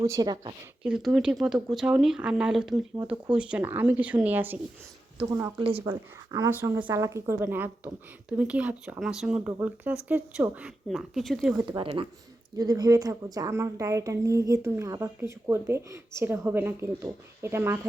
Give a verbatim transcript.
গুছিয়ে রাখা, কিন্তু তুমি ঠিকমতো গুছাও নি, আর না হলে তুমি ঠিকমতো খুঁজছো না, আমি কিছু নিয়ে আসিনি। তখন অখিলেশ বলে, আমার সঙ্গে চালাকি করবে না একদম। তুমি কি ভাবছো আমার সঙ্গে ডবল ক্লাস খেলছো? না, কিছুতেই হতে পারে না। যদি ভেবে থাকো যে আমার ডায়েরিটা নিয়ে গিয়ে তুমি আবার কিছু করবে, সেটা হবে না, কিন্তু এটা মাথায়